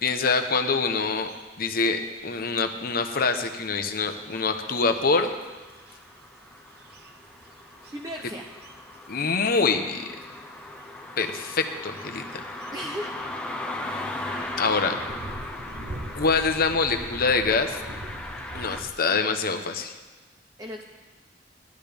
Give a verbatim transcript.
Piensa cuando uno dice una, una frase que uno dice, uno, uno actúa por... Inercia. Muy bien. Perfecto, Angelita. Ahora, ¿cuál es la molécula de gas? No, está demasiado fácil. El